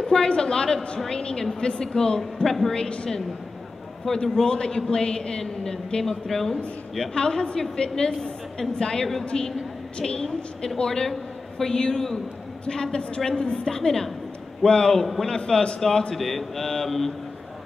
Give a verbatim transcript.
It requires a lot of training and physical preparation for the role that you play in Game of Thrones. Yeah. How has your fitness and diet routine changed in order for you to have the strength and stamina? Well, when I first started it, um,